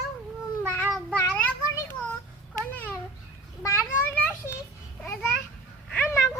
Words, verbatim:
বাড়া করি কোনে বাড়া রশি